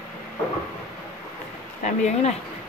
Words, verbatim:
Làm miếng như này.